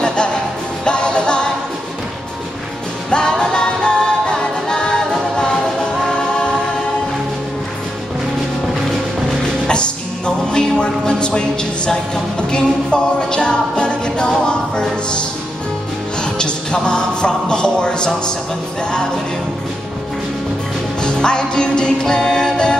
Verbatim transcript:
Asking only workman's wages, I come looking for a job, but I get no offers. Just come on from the whores on seventh avenue. I do declare there